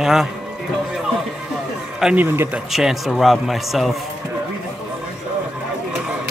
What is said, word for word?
Yeah. I didn't even get the chance to rob myself.